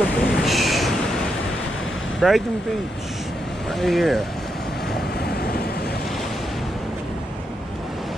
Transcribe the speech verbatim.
The beach. Brighton Beach. Right here.